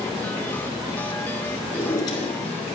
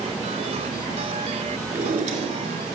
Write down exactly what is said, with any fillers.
(no speech)